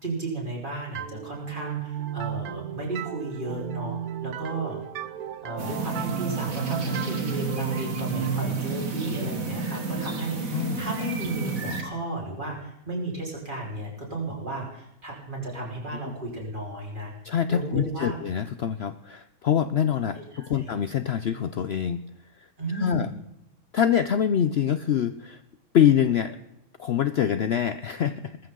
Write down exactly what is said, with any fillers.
จริงๆอะในบ้านอะจะค่อนข้างเอ่อไม่ได้คุยเยอะเนาะแล้วก็เอ่อด้วยความที่พี่สาวก็ทำงานที่อื่นเราเองก็ไม่ค่อยเจอพี่อะไรอย่างเงี้ยครับก็ทำให้ถ้าไม่มีหัวข้อหรือว่าไม่มีเทศกาลเนี้ยก็ต้องบอกว่าทมันจะทำให้บ้านเราคุยกันน้อยนะใช่แทบจะไม่ได้เจยกเว้นว่าอกันเลยนะถูกต้องไหมครับเพราะว่าแน่นอนอะทุกคนใช่ต่างมีเส้นทางชีวิตของตัวเองอืถ้ามถ้าเนี่ยถ้าไม่มีจริงๆก็คือปีหนึ่งเนี่ยคงไม่ได้เจอกันแน่ๆ